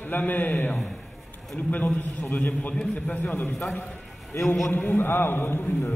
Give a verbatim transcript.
La mer, elle nous présente ici son deuxième produit, elle s'est placée un obstacle et on retrouve, ah, on retrouve une